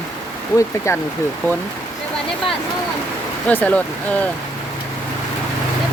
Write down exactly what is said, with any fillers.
อุ้ยประจันถือคนในบ้านในบ้านเท่ากันเออใส่รถเออ